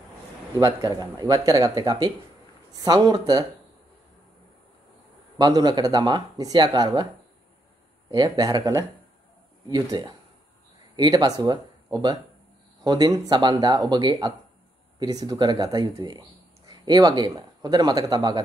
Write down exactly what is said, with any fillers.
ඉවත් කරගන්නවා. ඉවත් කරගත්ත එක අපි සංවෘත බඳුනකට දමා නිසියාකාරව එය බැහැර කළ යුතුය. ඊට පසුව ඔබ හොඳින් සබන්දා ඔබගේ අත් පිරිසිදු කරගත යුතුය. ඒ වගේම හොඳට මතක තබා ගත